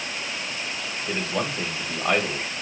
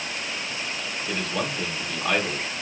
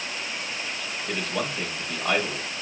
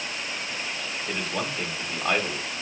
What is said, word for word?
It is one thing to be idle,